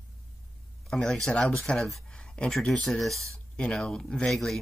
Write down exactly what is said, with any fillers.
I mean, like I said, I was kind of introduced to this, you know, vaguely